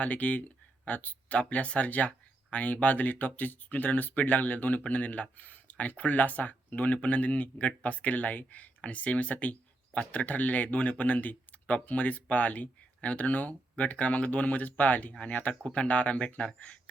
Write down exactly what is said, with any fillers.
आले की आपल्या सर्जा आणि बादली टॉपची मित्रांनो स्पीड लागलेला दोन्ही पण नंदींना आणि खुल्ला असा दोन्ही पण नंदींनी गट पास केलेला आहे आणि सेमीसाठी पात्र ठरलेले आहे दोन्ही पण नंदी टॉपमध्येच पळाली आणि मित्रांनो गट क्रमांक दोनमध्येच पळाली आणि आता खूप त्यांना आराम भेटणार